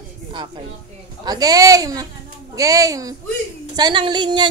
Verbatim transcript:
Okay. Ah, game! Game! Saan ang linya